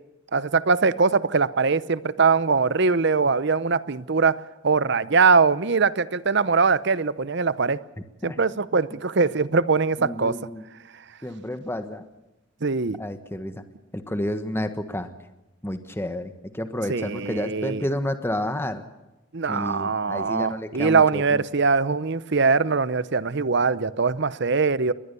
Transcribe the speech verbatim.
hacer esa clase de cosas porque las paredes siempre estaban horribles o habían unas pinturas o rayados. Mira que aquel está enamorado de aquel y lo ponían en la pared. Siempre esos cuenticos que siempre ponen esas cosas. Siempre pasa. Sí. Ay, qué risa. El colegio es una época muy chévere. Hay que aprovechar sí. porque ya después empieza uno a trabajar. No. Y ahí sí ya no le queda y la universidad es un infierno. La universidad no es igual. Ya todo es más serio.